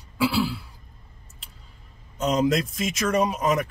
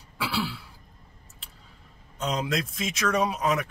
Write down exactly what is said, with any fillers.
um, they featured them on a